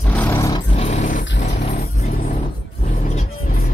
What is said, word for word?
(no speech)